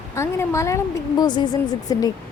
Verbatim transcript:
അങ്ങനെ Malayalam big boss season സിക്സിൻ്റെ